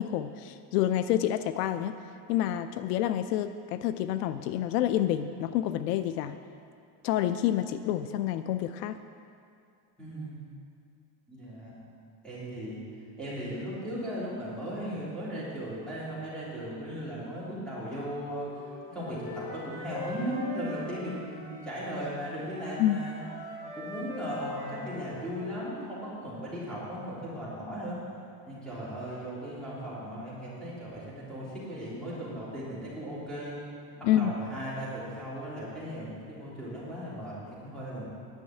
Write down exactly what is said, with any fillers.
khổ. Dù ngày xưa chị đã trải qua rồi nhá, nhưng mà trộm vía là ngày xưa cái thời kỳ văn phòng của chị nó rất là yên bình, nó không có vấn đề gì cả, cho đến khi mà chị đổi sang ngành công việc khác. Ừm. Dạ. Em thì em thì lúc trước á, lúc mà mới mới ra trường ê, hông phải ra trường, kiểu như là, mới bước đầu vô, ơ, công việc thực tập á, cũng hào hứng lắm. Lần đầu tiên được, ừm, trải đời mà được đi làm Ừm. mà, cũng muốn, ờ, ờ, cách đi làm vui lắm, không có cần phải đi học, không cần phải mệt mỏi nữa. Nhưng trời ơi, vô cái văn phòng á, em cảm thấy trời ơi, sao nó toxic quá vậy? Mới tuần đầu tiên thì thấy cũng ô kê, bắt Ừm. đầu hai ba tuần sau á là thấy, ờ, cái môi trường nó quá là mệt, em cũng hơi lười.